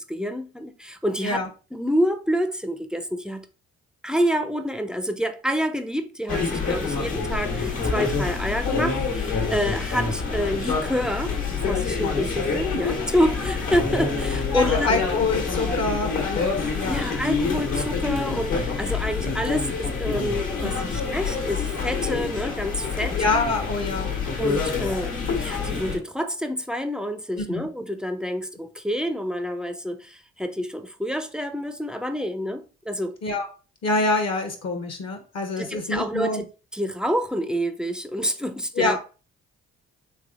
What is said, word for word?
Gehirn hat 'ne und die hat Ja. nur Blödsinn gegessen. Die hat Eier ohne Ende also, die hat Eier geliebt. Die hat sich wirklich jeden Tag zwei, drei Eier gemacht, äh, hat, äh, Likör vor sich hin geschüttet, ja, du. Und Also, hat Alkohol, Zucker, alles, ja. ja, Alkohol, Zucker und also, eigentlich alles ist, ähm, was schlecht ist, Fette, ne, ganz fett. Ja, oh ja. Und, äh, ja, die wurde trotzdem zweiundneunzig, ne, Mhm. wo du dann denkst: „Okay, normalerweise hätte die schon früher sterben müssen“, aber ne, ne? Also Ja. Ja, ja, ja, ist komisch, ne? Also, Da es gibt's ist ja auch nicht Leute, nur die rauchen ewig und st und sterben. Ja.